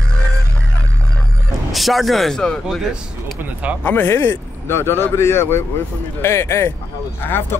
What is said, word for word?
Shotgun. So, so look at this. You open the top? I'm gonna hit it. No, don't yeah. open it yet. Wait, wait for me to. Hey, hey. I have to